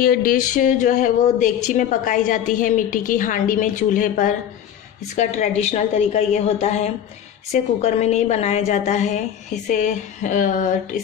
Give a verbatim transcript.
ये डिश जो है वो देगची में पकाई जाती है, मिट्टी की हांडी में चूल्हे पर। इसका ट्रेडिशनल तरीका ये होता है, इसे कुकर में नहीं बनाया जाता है। इसे